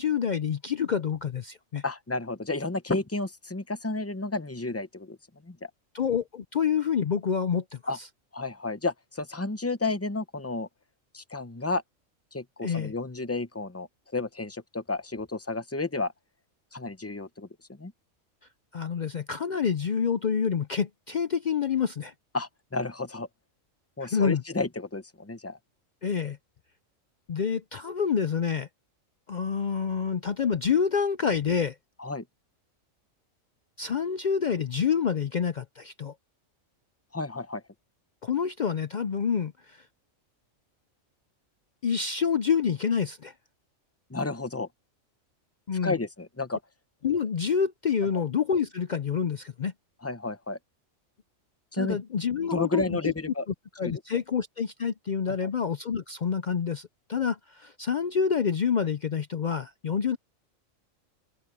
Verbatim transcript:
じゅうだいで生きるかどうかですよね。あ、なるほど。じゃ、いろんな経験を積み重ねるのがにじゅうだいってことですよね、じゃあ。とという風に僕は思ってまあ、す。はいはい。じゃあ、そのさんじゅうだいでのこの期間が、結構そのええ。よんじゅうだい以降の、例えば転職とか仕事を探す上では、かなり重要ってことですよね？あのですね、かなり重要というよりも決定的になりますね。あ、なるほど。もうそれうん。次第ってことですもんね、じゃあ。ええ。で、多分ですね、うーん、例えばじゅうだんかいではい。さんじゅうだいでじゅうまで行けなかった人、はいはいはいはい。この人はね、多分一生じゅうに行けないすね。なるほど。うん。深いですね。なんかこのじゅうっていうのをどこにするかによるんですけどね。はいはいはい。ちなただ、みに、自分がどのぐらいの本当にビレベルがジネスの世界で成強いですか？功していきたいっていうんではいはい。あれば、おそらくそんな感じです。ただ、さんじゅうだいでじゅうまで行けた人は、よんじゅう